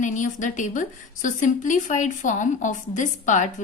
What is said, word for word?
any of the table. So simplified form of this part will